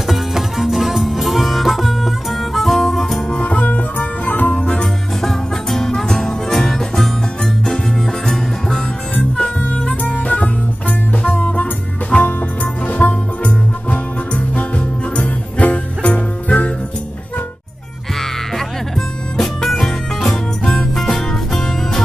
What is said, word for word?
(no speech)